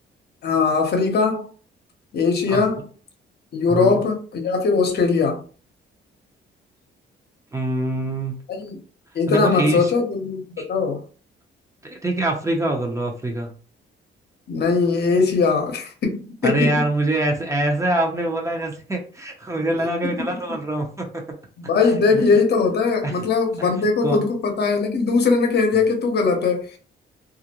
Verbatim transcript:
Africa, Asia, हाँ। Europe हाँ। या फिर ऑस्ट्रेलिया? हम्म, भाई इतना देखो मत एश सोचो, जल्दी बताओ। ठीक है, अफ्रीका कर लो, अफ्रीका। नहीं, एशिया। अरे यार, मुझे ऐसे ऐसे आपने बोला जैसे मुझे लगा कि मैं गलत बोल रहा हूँ। भाई देख, यही तो होता है, मतलब बंदे को खुद को तो पता है लेकिन दूसरे ने कह दिया कि तू गलत है।